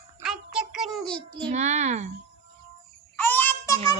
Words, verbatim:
हा